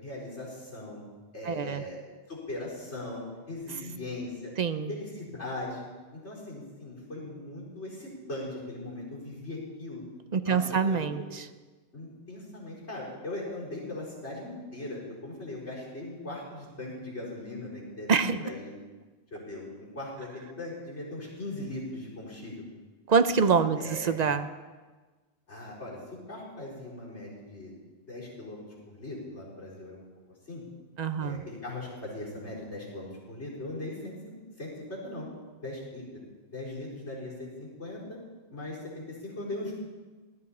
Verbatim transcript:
realização, É. eh, superação, resiliência, Sim. felicidade. Então, assim, sim, foi muito excitante aquele momento. Eu vivi aquilo de uma maneira Intensamente. intensamente. Cara, eu andei pela cidade inteira. Eu, como eu falei, eu gastei um quarto de tanque de gasolina, né, que deve ter por aí, deixa eu ver, um quarto daquele tanque devia ter uns quinze litros de combustível. Quantos quilômetros isso É. dá? Ah, olha, se o carro fazia uma média de dez quilômetros por litro, lá no Brasil é um pouco assim, eh, Aham. aquele carro acho que fazia essa média, dez quilômetros por litro, eu andei cento e cin cento e cinquenta não, dez li dez litros daria cento e cinquenta, mais setenta e cinco eu dei uns